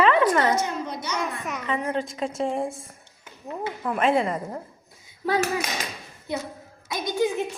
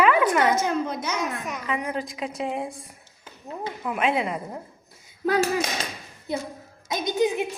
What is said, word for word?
Bormi? Qani ruchkachangiz? Tamam, aylanadimi? Mana. Yo'q. Ay, bitizga